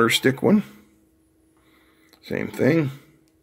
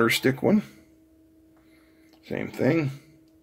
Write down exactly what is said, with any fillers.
stick one. Same thing.